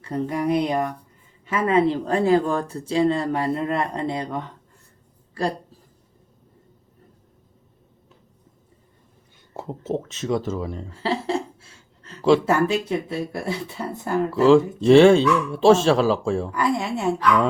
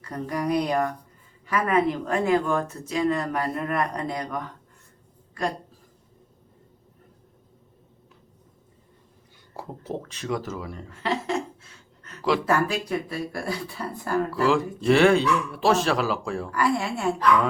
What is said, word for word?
건강해요. 하나님 은혜고 둘째는 마누라 은혜고 끝. 그 꼭지가 들어가네요. 끝. 단백질도 있고 탄수화물. 끝. 예, 예. 또 어. 시작하려고요. 아니 아니 아니. 아.